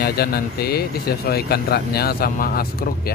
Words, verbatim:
aja nanti disesuaikan raknya sama askruk ya.